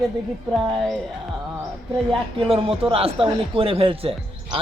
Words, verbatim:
দেখি প্রায় প্রায় এক কিলোর মতো রাস্তা উনি করে ফেলছে।